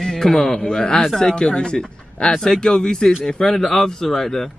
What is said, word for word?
Come on, bro. I take your V six. I take your V six in front of the officer right there.